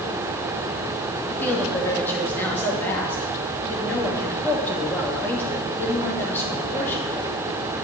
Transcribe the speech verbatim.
Feel the literature is now so vast that no one can hope to be well acquainted with even more than a small portion of it.